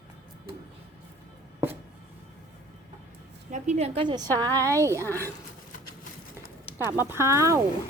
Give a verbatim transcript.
แล้วพี่เดือนก็จะใช้อ่ะกาบมะพร้าว